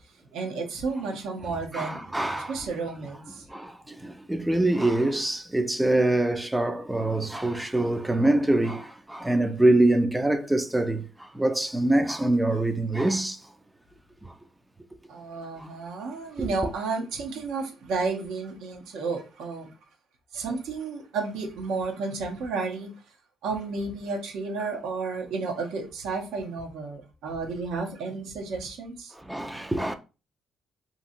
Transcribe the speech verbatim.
And it's so much more than just a romance. It really is. It's a sharp uh, social commentary and a brilliant character study. What's next on your reading list? Uh-huh. You know, I'm thinking of diving into um, something a bit more contemporary, um, maybe a thriller or, you know, a good sci-fi novel. Uh, do you have any suggestions?